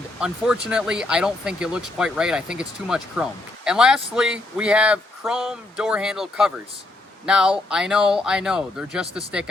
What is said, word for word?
Unfortunately, I don't think it looks quite right. I think it's too much chrome. And lastly, we have chrome door handle covers. Now, I know, I know, they're just a stick